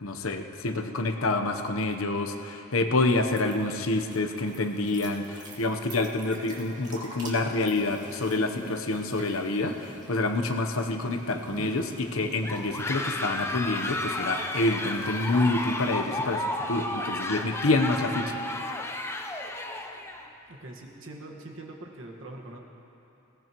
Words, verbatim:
No sé, siento que conectaba más con ellos, eh, podía hacer algunos chistes que entendían, digamos que ya al tener un, un poco como la realidad sobre la situación, sobre la vida, pues era mucho más fácil conectar con ellos y que entendiesen que lo que estaban aprendiendo pues era evidentemente muy útil para ellos y para su futuro, entonces les metían más la ficha. Ok, sí, siento, sí entiendo por qué trabajar con